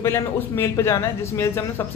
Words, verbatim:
पहले हमें उस मेल पे जाना है जिस मेल से हमने सबसे